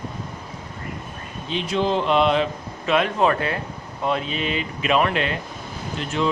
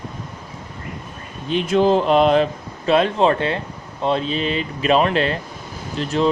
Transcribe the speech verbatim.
ये जो twelve what है और ये ग्राउंड है, तो जो